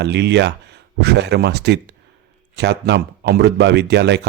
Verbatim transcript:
લીલિયા શહેરમાં સ્થિત ખ્યાતનામ અમૃતબા વિદ્યાલય